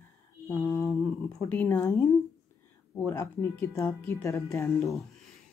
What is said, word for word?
Forty nine और अपनी किताब की तरफ ध्यान दो।